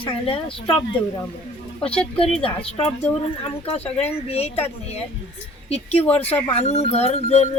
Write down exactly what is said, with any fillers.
सांगल्यार स्टॉप दवरा म्हणून अशेंच करीता. स्टॉप दवरून आमकां सगळ्यांक भियेतात न्ही. इतकी वर्सां बांदून घर जर